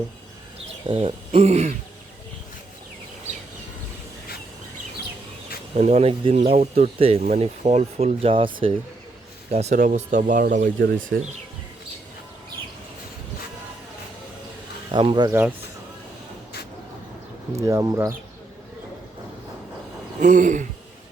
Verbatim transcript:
মানে অনেক দিন না উঠতে উঠতে মানে ফল ফুল যা আছে গাছের অবস্থা বারোটা বাজে রয়েছে। আমরা গাছ যে আমরা